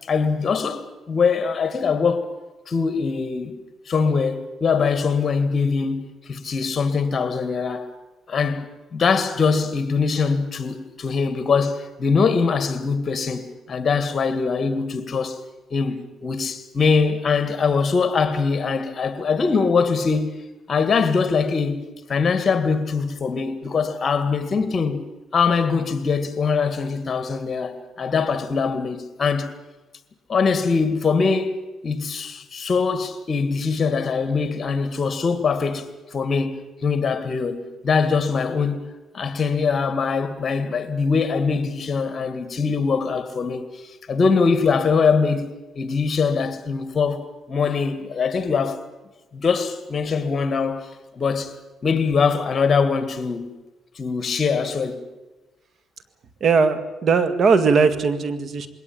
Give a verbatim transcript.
I also well, I think I walked through a somewhere whereby someone gave him fifty something thousand naira, and that's just a donation to to him because they know him as a good person, and that's why they are able to trust him with me. And I was so happy, and I, cou- I don't know what to say. I That's just like a financial breakthrough for me because I've been thinking, how am I going to get one hundred twenty thousand naira at that particular moment? And honestly, for me, it's such a decision that I make, and it was so perfect for me during that period. That's just my own attend uh, my, my my the way I made decision, and it really worked out for me. I don't know if you have ever made a decision that involved money. I think you have just mentioned one now, but maybe you have another one to to share as well. Yeah, that, that was a life changing decision.